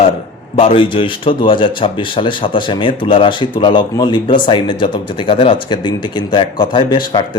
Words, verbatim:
আর বারোই জ্যৈষ্ঠ দু হাজার ছাব্বিশ সালে সাতাশে মে তুলা রাশি তুলা লগ্ন লিব্রা সাইনের জাতক জাতিকাদের আজকের দিনটি কিন্তু এক কথায় বেশ কাটতে